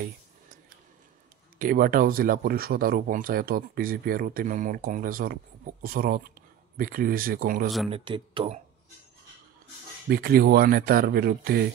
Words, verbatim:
কেইবাটাও জিলা পৰিষদ আৰু পঞ্চায়তত বিজেপি আৰু তৃণমূল কংগ্ৰেছৰ ওচৰত বিক্ৰী হৈছে কংগ্ৰেছৰ নেতৃত্ব। বিক্ৰী হোৱা নেতাৰ বিৰুদ্ধে